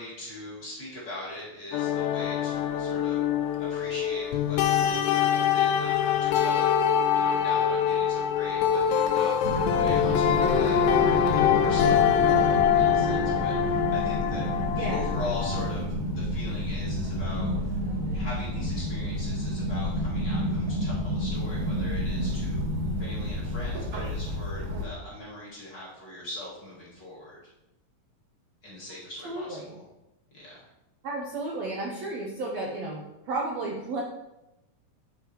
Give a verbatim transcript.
to speak about it is a way to sort of appreciate what we've been through and then not have to tell it, you know, now that I'm getting so great, but you know, not through a way of sort of that, you know, personal growth in a sense. But I think that the Yeah. overall sort of the feeling is is about having these experiences, is about coming out of them to tell the story, whether it is to family and friends, but it is for a, a memory to have for yourself moving forward in the safest way Absolutely. possible. Yeah. Absolutely, and I'm sure you've still got, you know, probably plen